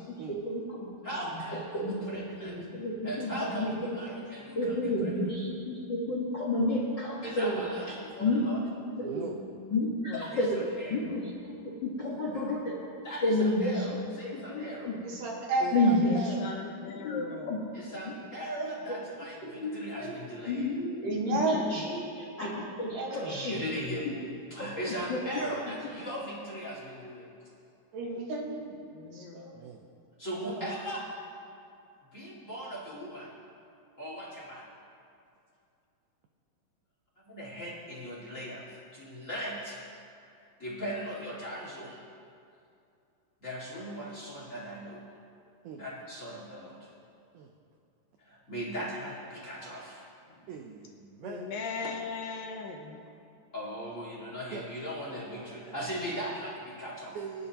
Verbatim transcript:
How can you pregnant? And how can you marry and you can be pregnant? Is that what love for the Lord? No. That is an error. That is an error. Say it's an error. It's an error. It's an error that my victory has been delayed. You didn't hear me. It's an error that your victory has been delayed. So whoever being born of a woman or whatever, having a hand in your delay tonight, depending on your time zone, there is only one son that I know, mm. that is the Son of the Lord. Mm. May that hand be cut off. Amen. Oh, you do not hear me. You don't want the victory. I said, may that hand be cut off.